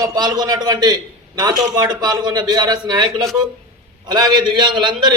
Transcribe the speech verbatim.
పాల్గొన్నటువంటి నాతో పాటు పాల్గొన్న బీఆర్ఎస్ నాయకులకు అలాగే దివ్యాంగులందరి